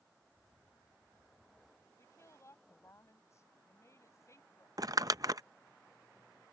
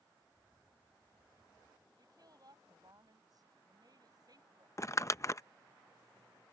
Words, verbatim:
They killed off the varmints and made it safe for us.